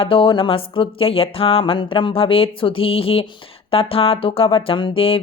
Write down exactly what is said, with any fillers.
अदो नमस्कृत्य यथा मंत्रं भवेत् सुधीः तथा तु कवचं देवी